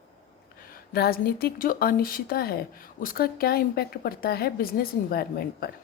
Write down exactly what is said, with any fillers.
राजनीतिक जो अनिश्चितता है उसका क्या इम्पैक्ट पड़ता है बिजनेस इन्वायरमेंट पर।